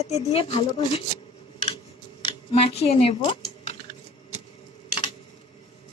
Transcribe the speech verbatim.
তে দিয়ে ভালোভাবে মাখিয়ে নেব।